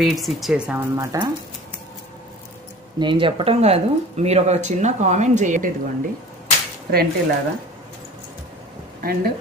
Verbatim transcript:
Beads ఇచ్చేసామన్నమాట. నేను చెప్పటం కాదు, మీరు ఒక చిన్న కామెంట్ చేయండి. ఇదిగోండి ఫ్రంట్ ఇలాగా, అండ్